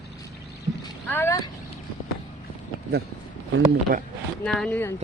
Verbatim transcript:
Ara. Da, ano mo pa? Na ano yan?